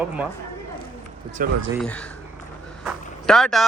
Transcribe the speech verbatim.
તો ચલો જઈએ, ટાટા.